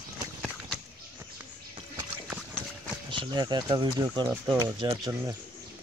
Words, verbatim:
আসলে একা একা ভিডিও করা তো, যার জন্য